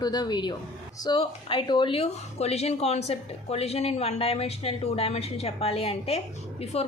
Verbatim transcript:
to the video. So I told you collision concept, collision in one dimensional two dimension cheppali ante before